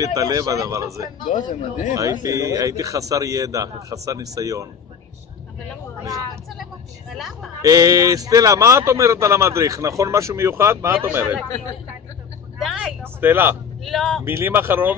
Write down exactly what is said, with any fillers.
את הלב הדבר הזה. לא, זה מדהים. הייתי חסר ידע, חסר ניסיון. סטלה, מה את אומרת על המדריך? נכון משהו מיוחד? מה את אומרת? די. סטלה, מילים אחרות?